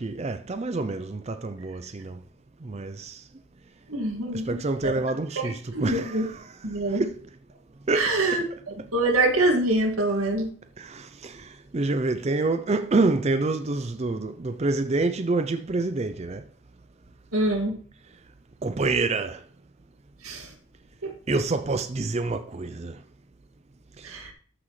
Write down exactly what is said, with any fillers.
Que, é, tá mais ou menos, não tá tão boa assim não. Mas eu espero que você não tenha levado um susto. Tô melhor que as minhas, pelo menos. Deixa eu ver, tem o, tem o do, do, do, do presidente e do antigo presidente, né? Hum. Companheira, eu só posso dizer uma coisa.